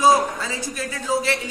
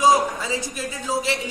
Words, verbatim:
And educated लोग हैं।